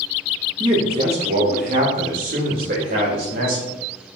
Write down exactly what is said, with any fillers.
He had guessed what would happen as soon as they had his message.